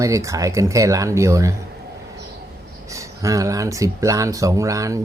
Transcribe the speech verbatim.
ไม่ได้ขายกันแค่ร้านเดียวนะห้าล้านสิบล้านสองล้าน